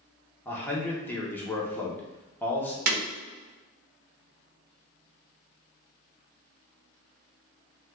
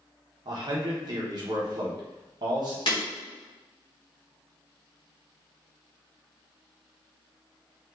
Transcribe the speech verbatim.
A hundred theories were afloat, all